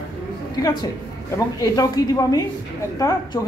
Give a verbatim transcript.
ঠিক আছে। এবং এটাও কি দিব আমি একটা চোখ